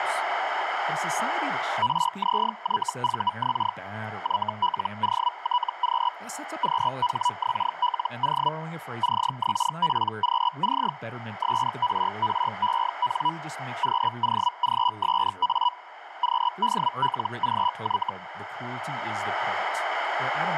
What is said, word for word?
But a society that shames people, where it says they're inherently bad or wrong or damaged, that sets up a politics of pain. And that's borrowing a phrase from Timothy Snyder, where winning or betterment isn't the goal or the point. It's really just to make sure everyone is equally miserable. There was an article written in October called The Cruelty is the Point, where Adam